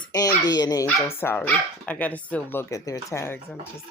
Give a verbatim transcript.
Andy and Angel, sorry. I got to still look at their tags. I'm just